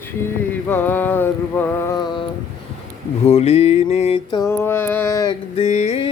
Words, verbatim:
বারবার ভুলিনি তো একদিন।